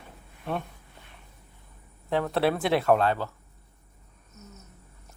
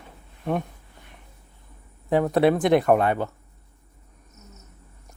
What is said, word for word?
เนาะแต่ตัวใดมันจะได้เข้าหลายบ่